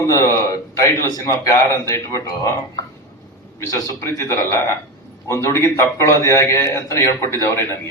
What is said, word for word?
ಒಂದು title cinema ಪ್ಯಾರ್ ಅಂತ ಇಟ್ಬಿಟ್ಟು ಮಿಸ್ಟರ್ ಸುಪ್ರೀತ್ ಇದಾರಲ್ಲ, ಒಂದ್ ಹುಡುಗಿ ತಪ್ಕೊಳ್ಳೋದು ಹೇಗೆ ಅಂತ ಹೇಳ್ಕೊಟ್ಟಿದ್ದೆ ಅವರೇ ನನಗೆ.